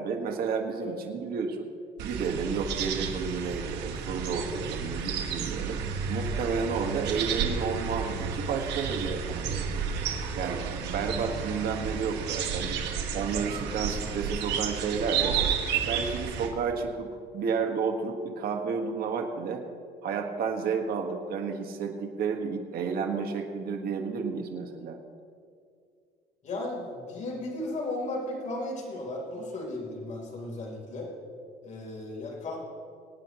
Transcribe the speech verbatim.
Ve mesela bizim için biliyorsun, gidelim, yok gece kulübüne gidelim, burada oturalım, gitmeyelim. Muhtemelen orada eğlenin olmam ki başka bir yer. Yani berbat günden beri yok zaten. Onları sıkan stresi sokan şeyler yok. Belki sokağa çıkıp bir yerde oturup bir kahve yudumlamak bile hayattan zevk aldıklarını hissettikleri bir eğlenme şeklidir diyebilir miyiz mesela? Yani diyebiliriz ama onlar pek kahve içmiyorlar. Onu söyleyebilirim ben sana özellikle. Ee, yani kahve